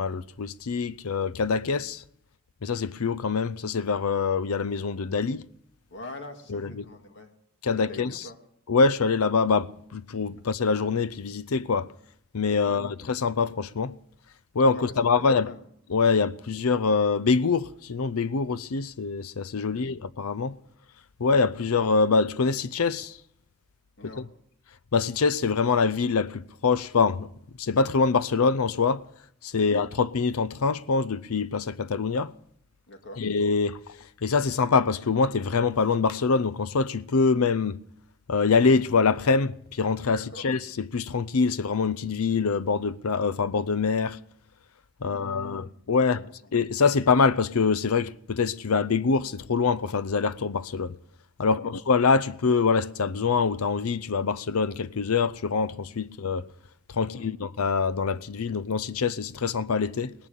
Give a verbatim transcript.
le touristique, euh, Cadaqués. Mais ça, c'est plus haut quand même. Ça, c'est vers euh, où il y a la maison de Dali. Voilà, c'est ça, Euh, la maison- exactement. Ouais. Tu connais bien ou Cadaqués. pas? Ouais, je suis allé là-bas bah, pour passer la journée et puis visiter, quoi. Mais euh, très sympa, franchement. Ouais, en Ah ouais, Costa c'est Brava, il y a, incroyable. ouais, il y a plusieurs. euh, Bégour, sinon, Bégour aussi, c'est c'est assez joli, apparemment. Ouais, il y a plusieurs. euh, bah, tu connais Sitges, Non. peut-être? Bah, Sitges, c'est vraiment la ville la plus proche. Enfin, c'est pas très loin de Barcelone en soi. C'est à Mhm. trente minutes en train, je pense, depuis Plaça Catalunya. D'accord. Et, et ça, c'est sympa parce qu'au moins, t'es vraiment pas loin de Barcelone. Donc, en soi, tu peux même euh, y aller, tu vois, l'après-midi, puis rentrer à D'accord. Sitges. C'est plus tranquille. C'est vraiment une petite ville, euh, bord de pla- euh, enfin, bord de mer. Euh, ouais, et ça, c'est pas mal parce que c'est vrai que peut-être si tu vas à Bégour, c'est trop loin pour faire des allers-retours Barcelone. Alors qu'en soi, là, tu peux, voilà, si tu as besoin ou tu as envie, tu vas à Barcelone quelques heures, tu rentres ensuite euh, tranquille dans ta, dans la petite ville. Donc, non, Sitges, c'est c'est très sympa l'été.